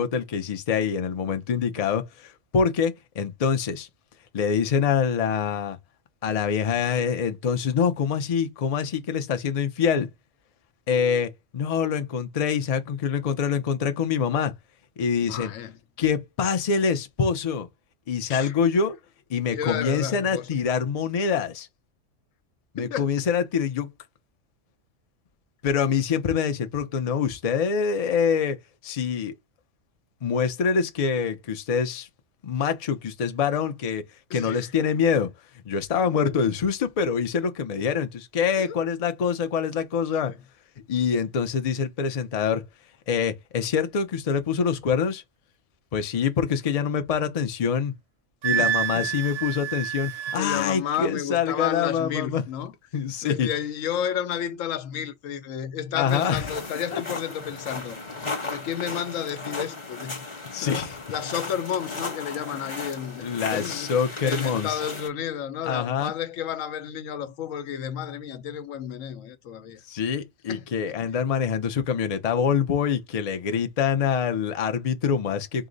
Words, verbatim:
hotel que hiciste ahí en el momento indicado, porque entonces le dicen a la, a la vieja, eh, entonces, no, ¿cómo así? ¿Cómo así que le está haciendo infiel? Eh, no, lo encontré y ¿sabe con quién lo encontré? Lo encontré con mi mamá. Y dicen, Ay, que pase el esposo. Y salgo yo y me era verdad, la comienzan a esposa. tirar monedas. Me comienzan a tirar, yo, pero a mí siempre me decía el productor, no, usted, eh, si muéstreles que, que usted es macho, que usted es varón, que, que no Sí. les tiene miedo. Yo estaba muerto del susto, pero hice lo que me dieron. Entonces, ¿qué? ¿Cuál es la cosa? ¿Cuál es la cosa? Y entonces dice el presentador, "Eh, ¿es cierto que usted le puso los cuernos? Pues sí, porque es que ya no me para atención. Y la mamá sí me puso atención. Y la ¡Ay, mamá que me salga gustaban la las MILF, mamá! ¿no? Sí, Decía, "Y yo era un adicto a las MILF", dice, estaba ajá, pensando, estarías tú por dentro pensando, ¿a quién me manda a decir esto? sí. Las soccer moms, ¿no? Que le llaman aquí en, Las soccer en moms. Estados Unidos, ¿no? Las Ajá. madres que van a ver el niño a los fútbol que dicen, madre mía, tiene un buen meneo, ¿eh? Todavía. Sí, y que andan manejando su camioneta Volvo y que le gritan al árbitro más que